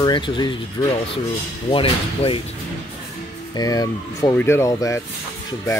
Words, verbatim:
inch is easy to drill through one inch plate, and before we did all that, should back